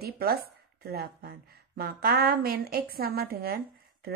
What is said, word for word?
plus delapan. Maka min X sama dengan